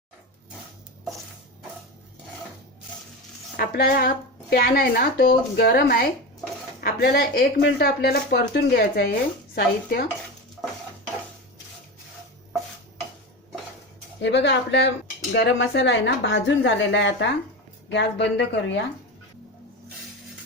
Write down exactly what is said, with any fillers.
आपला हा पॅन आहे ना तो गरम आहे. आपल्याला एक मिनिट आपल्याला परतून घ्यायचं आहे साहित्य. हे बघा आपला गरम मसाला आहे ना भाजून झालेला आहे. आता गॅस बंद करूया.